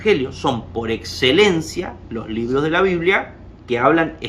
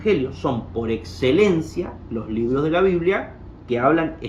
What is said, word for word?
Evangelios son por excelencia los libros de la Biblia que hablan